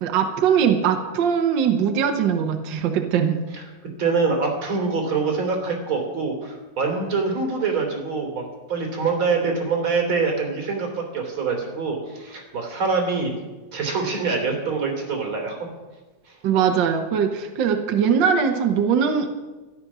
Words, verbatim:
아픔이 아픔이 무뎌지는 것 같아요 그때는. 그때는 아픈 거 그런 거 생각할 거 없고 완전 흥분해가지고 막 빨리 도망가야 돼 도망가야 돼 약간 이 생각밖에 없어가지고 막 사람이 제정신이 아니었던 걸지도 몰라요. 맞아요. 그- 그래서 그 옛날에는 참 노는